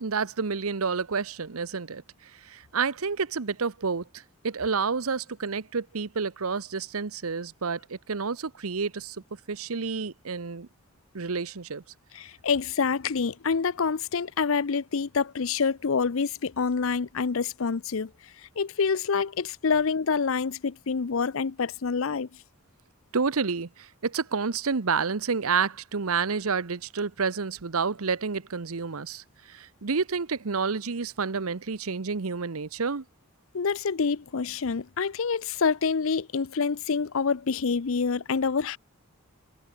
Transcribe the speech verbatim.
That's the million dollar question, isn't it? I think it's a bit of both. It allows us to connect with people across distances, but it can also create a superficially in relationships. Exactly, and the constant availability, the pressure to always be online and responsive. It feels like it's blurring the lines between work and personal life. Totally. It's a constant balancing act to manage our digital presence without letting it consume us. Do you think technology is fundamentally changing human nature? That's a deep question. I think it's certainly influencing our behavior and our